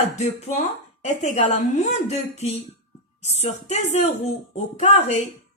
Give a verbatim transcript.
deux points est égal à moins deux pi sur t zéro au carré